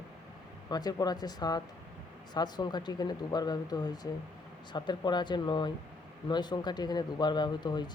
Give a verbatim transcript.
পাঁচের পর আছে সাত, সাত সংখ্যাটি এখানে দুবার ব্যবহৃত হয়েছে। সাতের পর আছে নয়, নয় সংখ্যাটি এখানে দুবার ব্যবহৃত হয়েছে।